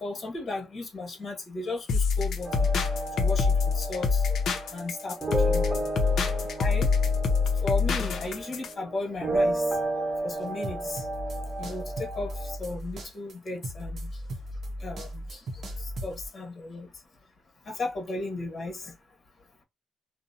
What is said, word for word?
For some people that use basmati, they just use cold water to wash it with salt and start cooking. I, for me, I usually parboil my rice for some minutes, you know, to take off some little dirt and um, stuff, sand on it. After parboiling the rice,